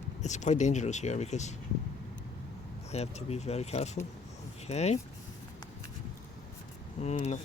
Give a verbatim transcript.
it's quite dangerous here because I have to be very careful. Okay. Mm, no.